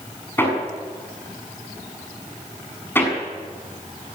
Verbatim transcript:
(no speech)